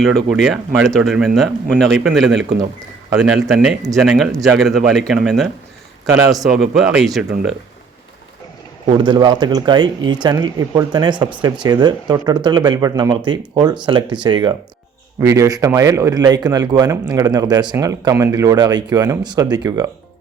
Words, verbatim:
കൂടിയ മഴ തുടരുമെന്ന് മുന്നറിയിപ്പ് നിലനിൽക്കുന്നു. അതിനാൽ തന്നെ ജനങ്ങൾ ജാഗ്രത പാലിക്കണമെന്ന് കാലാവസ്ഥാ വകുപ്പ് അറിയിച്ചിട്ടുണ്ട്. കൂടുതൽ വാർത്തകൾക്കായി ഈ ചാനൽ ഇപ്പോൾ തന്നെ സബ്സ്ക്രൈബ് ചെയ്ത് തൊട്ടടുത്തുള്ള ബെൽ ബട്ടൺ അമർത്തി ഓൾ സെലക്ട് ചെയ്യുക. വീഡിയോ ഇഷ്ടമായാൽ ഒരു ലൈക്ക് നൽകുവാനും നിങ്ങളുടെ നിർദ്ദേശങ്ങൾ കമൻറ്റിലൂടെ അറിയിക്കുവാനും ശ്രദ്ധിക്കുക.